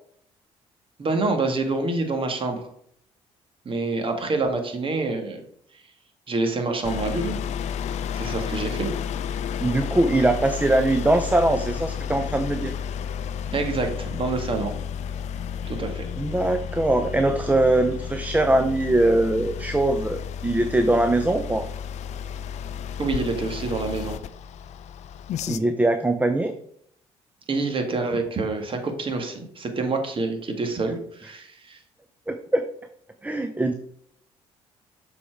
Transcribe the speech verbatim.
Bah non, bah j'ai dormi dans ma chambre. Mais après la matinée, euh, j'ai laissé ma chambre à lui. C'est ça ce que j'ai fait. Du coup, il a passé la nuit dans le salon, c'est ça ce que tu es en train de me dire? Exact, dans le salon. Tout à fait. D'accord. Et notre, euh, notre cher ami euh, Chauve, il était dans la maison ou pas? Oui, il était aussi dans la maison. Mais Il c'est- était accompagné? Et il était avec euh, sa copine aussi. C'était moi qui, qui étais seul. Et